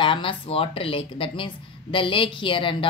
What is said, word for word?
famous water lake. That means the lake here and